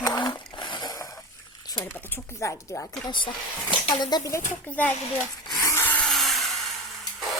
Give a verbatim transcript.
Şöyle bakın, çok güzel gidiyor arkadaşlar. Halıda bile çok güzel gidiyor.